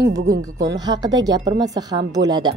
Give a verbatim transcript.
bugungi kun haqida gapirmasa ham bo'ladi.